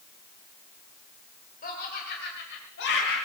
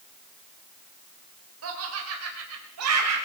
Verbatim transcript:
(no speech)